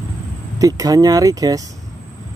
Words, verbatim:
Tiga nyari guys.